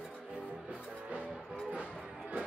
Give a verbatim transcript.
(no speech)